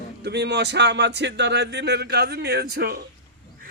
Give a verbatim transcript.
তুমি মশা মাছির দ্বারা দিনের কাজ নিয়েছো,